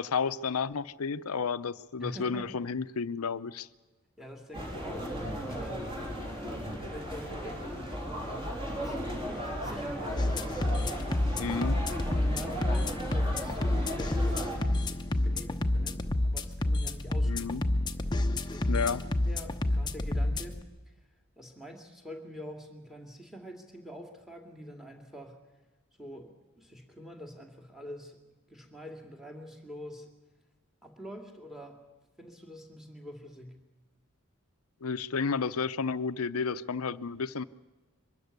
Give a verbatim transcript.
das Haus danach noch steht, aber das, das würden wir schon hinkriegen, glaube ich. Ja, das denke ich auch. Ja. Der, gerade der Gedanke, was meinst du, sollten wir auch so ein kleines Sicherheitsteam beauftragen, die dann einfach so sich kümmern, dass einfach alles geschmeidig und reibungslos abläuft, oder findest du das ein bisschen überflüssig? Ich denke mal, das wäre schon eine gute Idee. Das kommt halt ein bisschen